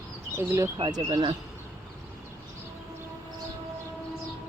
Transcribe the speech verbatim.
এগুলো খাওয়া যাবে না।